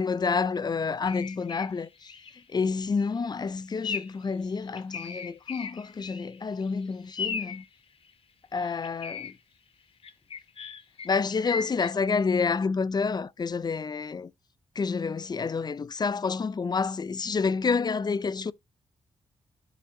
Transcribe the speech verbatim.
indémodable, euh, indétrônable. Et sinon, est-ce que je pourrais dire, attends, il y avait quoi encore que j'avais adoré comme film? Euh, Bah, je dirais aussi la saga des Harry Potter que j'avais que j'avais aussi adoré. Donc ça, franchement, pour moi, c'est si je vais que regarder quelque chose